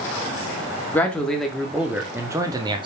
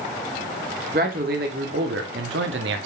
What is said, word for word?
Gradually they grew older and joined in the